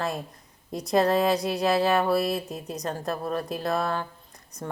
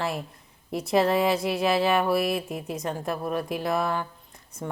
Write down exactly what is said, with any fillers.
नाही. इच्छा जयाची ज्या ज्या होई ती ती संत पुरतील.